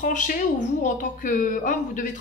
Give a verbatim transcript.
trancher, ou vous en tant qu'homme vous devez